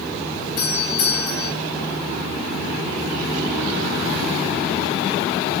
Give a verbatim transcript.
(no speech)